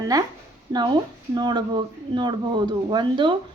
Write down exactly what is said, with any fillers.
ನಾವು ನೋಡಬಹುದು ನೋಡಬಹುದು ಒಂದು